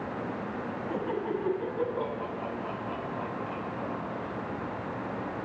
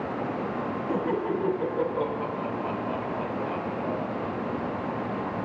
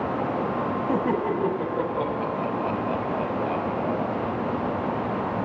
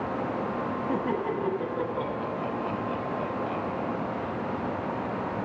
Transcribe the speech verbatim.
(no speech)